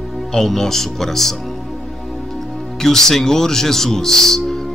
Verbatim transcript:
ao nosso coração. Que o Senhor Jesus